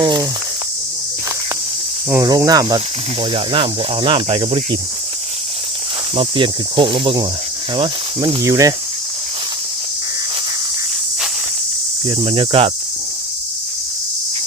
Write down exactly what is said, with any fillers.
โอ้โอ้ลงน้ำบัดบ่อยากน้ำบ่เอาน้ำไปก็บ่ได้กินมาเปลี่ยนขึ้นโคกแล้วเบิ่งว่าใช่ไหมมันหิวเนี่ยเปลี่ยนบรรยากาศ